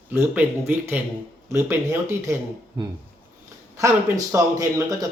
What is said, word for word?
หรือเป็นวิกเทนหรือเป็นเฮลตี้เทนถ้ามันเป็นสตรองเทนมันก็จะ